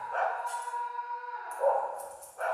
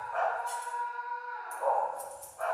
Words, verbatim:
(no speech)